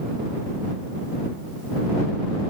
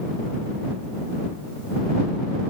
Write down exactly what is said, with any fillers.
(no speech)